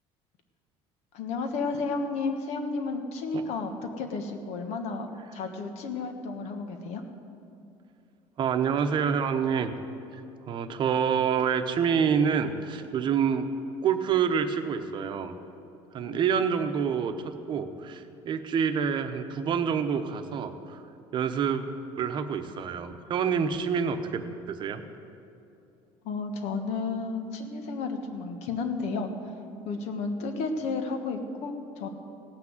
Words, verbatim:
안녕하세요, 세영님. 세영님은 취미가 어떻게 되시고 얼마나 자주 취미 활동을 하고 계세요? 아, 안녕하세요, 회원님. 어, 저의 취미는 요즘 골프를 치고 있어요. 한 일 년 정도 쳤고, 일주일에 한 두 번 정도 가서 연습을 하고 있어요. 회원님 취미는 어떻게 되세요? 어, 저는 취미 생활이 좀 많긴 한데요. 요즘은 뜨개질 하고 있고,